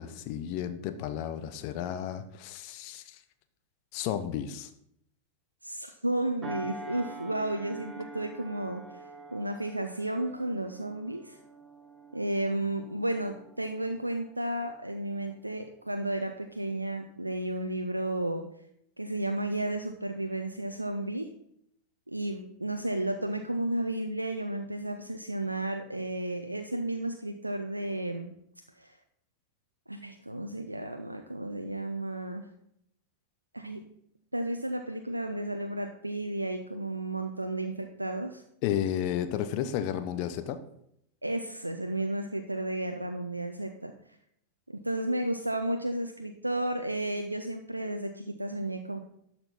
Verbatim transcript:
La siguiente palabra será zombies. Zombies. Uf, wow, yo siempre tuve como una fijación con los zombies. Em, bueno, tengo en cuenta en mi mente cuando era pequeña leí un libro que se llama Guía de Supervivencia Zombie y no sé, lo tomé como una Biblia y yo me empecé a obsesionar. Eh, es el mismo escritor de, ay, ¿cómo se llama? ¿Cómo se llama? Ay, ¿te has visto la película donde sale Brad Pitt y hay como un montón de infectados? Eh, ¿te refieres a Guerra Mundial Z? Ese es el mismo escritor de Guerra Mundial Z. Entonces me gustaba mucho ese escritor. Eh, yo siempre desde chiquita soñé con